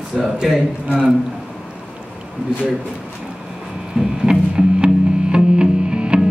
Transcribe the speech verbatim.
So, okay, um, you deserve it.